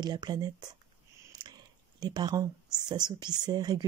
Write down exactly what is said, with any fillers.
de la planète. Les parents s'assoupissaient régulièrement